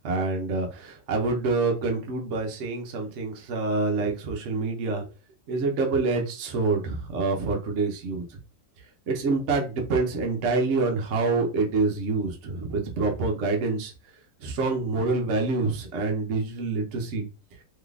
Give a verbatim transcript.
And uh, I would uh, conclude by saying some things uh, like social media is a double-edged sword uh, for today's youth. Its impact depends entirely on how it is used. With proper guidance, strong moral values, and digital literacy,